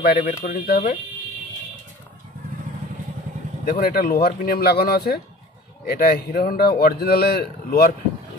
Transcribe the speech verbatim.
বাইরে বের করে নিতে হবে। দেখুন এটা লোহার প্রিমিয়াম লাগানো আছে, এটা হিরো হন্ডা অরিজিনালের লোহার